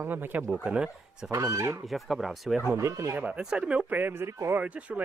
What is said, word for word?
Fala mais que a boca, né? Você fala o nome dele e já fica bravo. Se eu erro o nome dele, também já é bravo. Sai do meu pé, misericórdia, chulé.